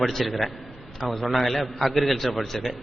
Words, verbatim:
படிச்சிருக்கிறேன். அவங்க சொன்னாங்கல்ல, அக்ரிகல்ச்சர் படிச்சிருக்கேன்.